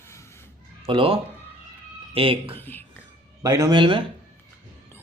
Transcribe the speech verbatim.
बोलो एक, बाइनोमियल में